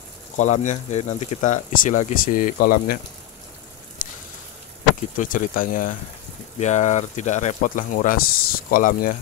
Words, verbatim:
kolamnya. Jadi nanti kita isi lagi si kolamnya. Begitu ceritanya, biar tidak repot lah nguras kolamnya.